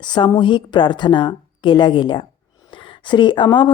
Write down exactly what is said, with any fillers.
सामूहिक प्रार्थना केल्या गेल्या. श्री अमाभस्या